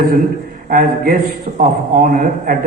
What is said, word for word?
present as guests of honor at the